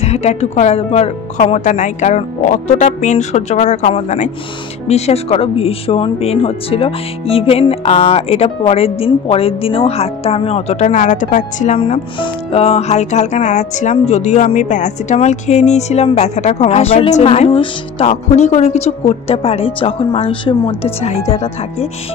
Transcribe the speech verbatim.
Tattoo করাবার ক্ষমতা নাই, কারণ অতটা পেন সহ্য করার ক্ষমতা নাই। বিশ্বাস করো ভীষণ পেন হচ্ছিল। ইভেন এটা পরের দিন পরের দিনেও হাতটা আমি অতটা নাড়াতে পারছিলাম না, হালকা হালকা নাড়াচ্ছিলাম, যদিও আমি প্যারাসিটামল খেয়ে নিয়েছিলাম ব্যথাটা কমাবার জন্য। মানুষ তখনই কোনো কিছু করতে পারে যখন মানুষের মধ্যে চাহিদাটা থাকে।